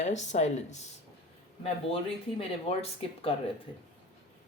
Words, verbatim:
Silence. मैं बोल रही थी, मेरे वर्ड स्किप कर रहे थे।